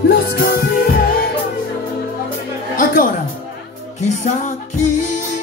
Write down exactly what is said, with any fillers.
Lo scopriremo. Ancora. Chissà chi